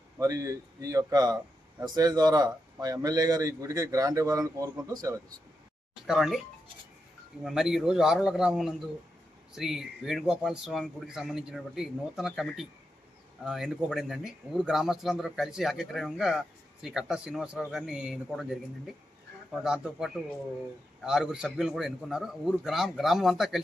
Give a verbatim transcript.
మరి ఈ యొక్క మెసేజ్ ద్వారా మా ఎమ్మెల్యే గారు ఈ గుడికి గ్రాంట్ ఇవ్వాలని కోరుకుంటూ సెలవు తీసుకుంటాం. నమస్కారం అండి. మరి ఈరోజు ఆరుల గ్రామం నందు శ్రీ వేణుగోపాల స్వామి గుడికి సంబంధించినటువంటి నూతన కమిటీ ఎన్నుకోబడిందండి. ఊరు గ్రామస్తులందరూ కలిసి ఏకగ్రీవంగా శ్రీ కట్టా శ్రీనివాసరావు గారిని ఎన్నుకోవడం జరిగిందండి. దాంతోపాటు ఆరుగురు సభ్యులను కూడా ఎన్నుకున్నారు. ఊరు గ్రామ గ్రామం అంతా కలిసి